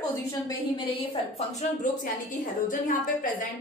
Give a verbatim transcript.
position पे ही मेरे ये फंक्शनल ग्रुप्स यानी कि हैलोजन यहाँ पे प्रेजेंट